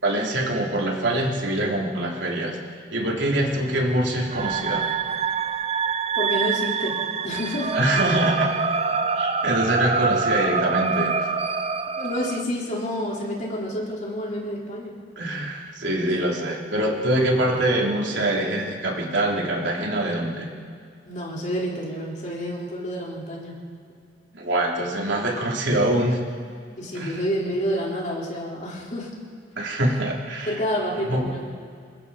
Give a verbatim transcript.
Valencia como por las fallas y Sevilla como por las ferias. ¿Y por qué dirías tú que Murcia es conocida? Porque no existe. Entonces no es conocida directamente. No, sí, sí, somos, se meten con nosotros, somos el meme de España. Sí, sí, lo sé. Pero ¿tú de qué parte de Murcia eres? ¿Es capital, de Cartagena o de dónde? No, soy del interior, soy de un pueblo de la montaña. Guau, entonces más desconocido aún. Y sí, yo soy de medio de la nada, o sea, cerca de la barriga.